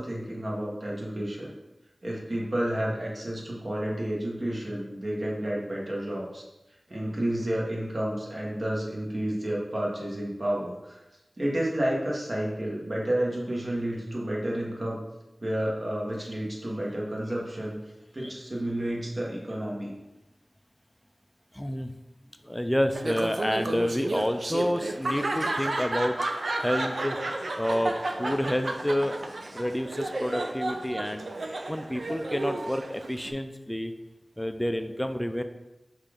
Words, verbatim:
thinking about education. If people have access to quality education, they can get better jobs, increase their incomes, and thus increase their purchasing power. It is like a cycle. Better education leads to better income, where uh, which leads to better consumption, which stimulates the economy. Uh, yes, uh, and uh, we also s- need to think about health. Uh, poor health uh, reduces productivity, and when people cannot work efficiently, uh, their income remains.